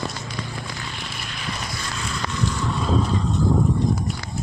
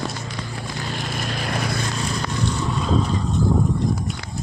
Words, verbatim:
(no speech)